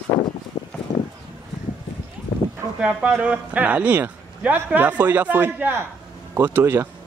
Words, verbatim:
Parou. Na linha. Já, já foi, já foi. Já. Cortou já.